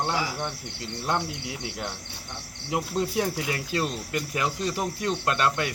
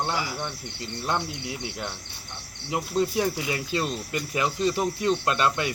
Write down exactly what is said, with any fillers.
ล่ำก็สิขึ้นล่ำอีหลีนี่ก็ยกมือเพียงแสดงคิ้วเป็นแถวคือท่องคิ้วประดับไป